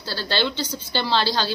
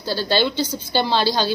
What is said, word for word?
ದಯವಿಟ್ಟು ಸಬ್ಸ್ಕ್ರೈಬ್ ಮಾಡಿ ಹಾಗೆ